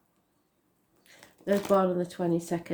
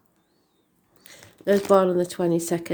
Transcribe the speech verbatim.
There's Barn on the twenty-second.